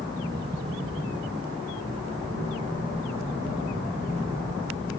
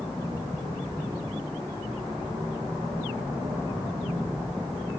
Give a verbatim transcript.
(no speech)